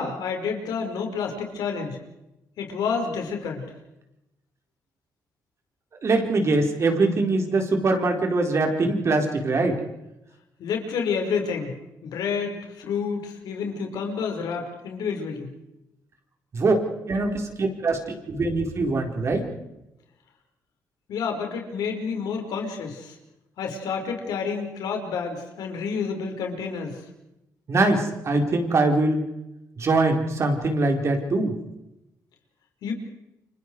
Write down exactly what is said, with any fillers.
I did the no plastic challenge. It was difficult. Let me guess, everything is the supermarket was wrapped in plastic, right? Literally everything bread, fruits, even cucumbers wrapped individually. Whoa, cannot escape plastic even if we want to, right? Yeah, but it made me more conscious. I started carrying cloth bags and reusable containers. Nice. I think I will join something like that too. You